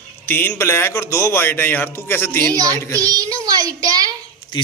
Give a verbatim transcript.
तीन ब्लैक और दो वाइट है यार, तू कैसे तीन वाइट कर? तीन वाइट है